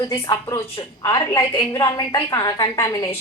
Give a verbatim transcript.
to this approach are like environmental contamination.